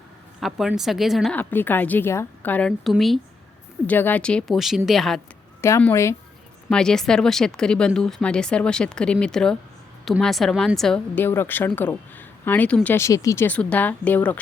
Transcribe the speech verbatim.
आपण सगळेजण आपली काळजी घ्या, कारण तुम्ही जगाचे पोशिंदे आहात. त्यामुळे माझे सर्व शेतकरी बंधू, माझे सर्व शेतकरी मित्र, तुम्हा सर्वांचं देवरक्षण करो आणि तुमच्या शेतीचे सुद्धा देवरक्षण